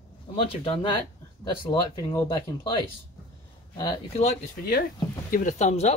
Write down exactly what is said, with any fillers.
And once you've done that, that's the light fitting all back in place. Uh, if you like this video, give it a thumbs up.